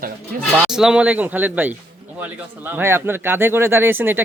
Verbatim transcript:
আসসালামু আলাইকুম খালেদ ভাই। ওয়ালাইকুম আসসালাম। ভাই আপনার কাঁধে করে দাঁড়িয়েছেন, এটা